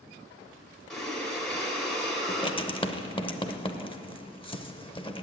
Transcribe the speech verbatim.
(no speech)